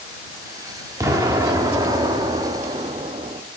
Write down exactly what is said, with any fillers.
(no speech)